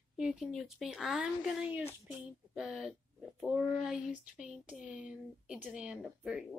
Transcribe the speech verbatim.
You can use paint. I'm gonna use paint, but before I used paint and it didn't end up very well.